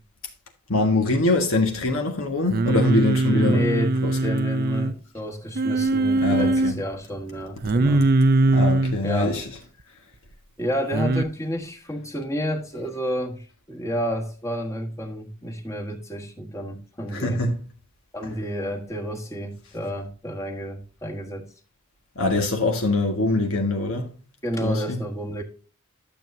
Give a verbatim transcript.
Mann, Mourinho, ist der nicht Trainer noch in Rom? Oder haben die den schon wieder? Nee, die haben den rausgeschmissen. Ja, letztes okay. Jahr schon, ja. Mm. Ah, okay. Ja, ich, ja der mm. hat irgendwie nicht funktioniert. Also, ja, es war dann irgendwann nicht mehr witzig. Und dann haben die, haben die äh, De Rossi da, da reinge, reingesetzt. Ah, der ist doch auch so eine Rom-Legende, oder? Genau, der ist eine Rom-Legende.